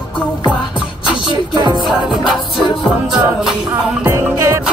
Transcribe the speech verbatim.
(no speech)